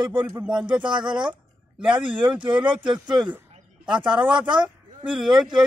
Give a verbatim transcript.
ఇప్పుడు మందు తాగాలో లేదా ఏం చేయాలో తెస్తుంది. ఆ తర్వాత మీరు ఏం